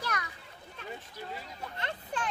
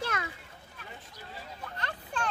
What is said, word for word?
क्या?